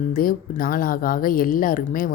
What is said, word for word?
வந்து நாளாக ஆக எல்லாருக்குமே